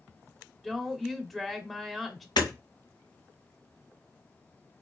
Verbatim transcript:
Don't you drag my aunt.